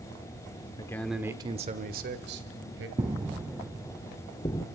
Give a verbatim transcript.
again in eighteen seventy-six. Okay.